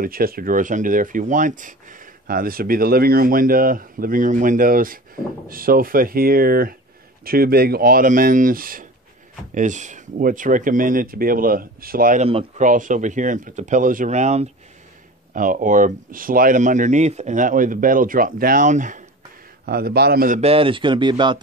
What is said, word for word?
The chest of drawers under there if you want. Uh, this would be the living room window, living room windows, sofa here, two big ottomans is what's recommended to be able to slide them across over here and put the pillows around, uh, or slide them underneath, and that way the bed will drop down. Uh, the bottom of the bed is going to be about